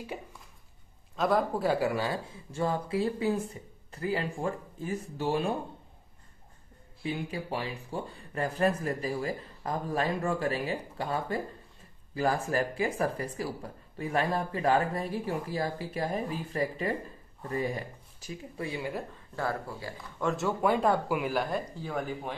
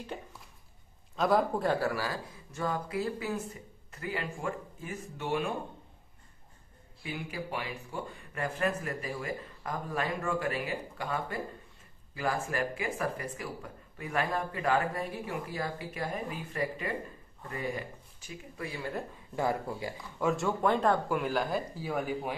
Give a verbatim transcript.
ठीक है। अब आपको क्या करना है, जो आपके ये पिंस है थ्री एंड फोर, इस दोनों पिन के पॉइंट्स को रेफरेंस लेते हुए आप लाइन ड्रॉ करेंगे। कहाँ पे, ग्लास स्लैब के सरफेस के ऊपर। तो ये लाइन आपकी डार्क रहेगी क्योंकि आपकी क्या है, रिफ्रैक्टेड रे है, ठीक है। तो ये मेरे डार्क हो गया। और जो पॉइंट आपको मिला है, ये वाली पॉइंट